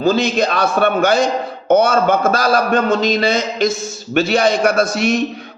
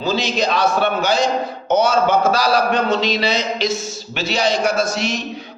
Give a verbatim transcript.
मुनि के आश्रम गए और बकदा लभ्य मुनि ने इस विजया एकादशी